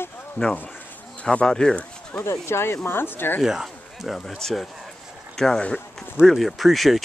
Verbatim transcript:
No. How about here? Well, that giant monster. Yeah, yeah, that's it. God, I really appreciate